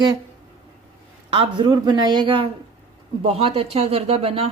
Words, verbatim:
आप ज़रूर बनाइएगा, बहुत अच्छा ज़र्दा बना।